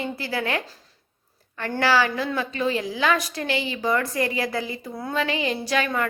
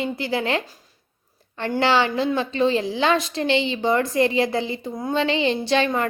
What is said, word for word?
ನಿಂತಿದ್ದಾನೆ. ಅಣ್ಣ, ಅಣ್ಣನ ಮಕ್ಕಳು ಎಲ್ಲ ಅಷ್ಟೇ ಈ ಬರ್ಡ್ಸ್ ಏರಿಯಾದಲ್ಲಿ ತುಂಬಾ ಎಂಜಾಯ್ ಮಾಡಿ